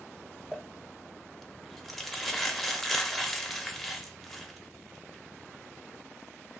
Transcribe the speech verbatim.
(no speech)